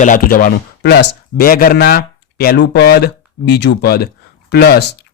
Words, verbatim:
ચલાતું જવાનું, પ્લસ બે ઘરના પહેલું પદ બીજું પદ પ્લસ